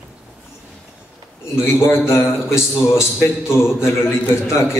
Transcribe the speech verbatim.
riguarda questo aspetto della libertà che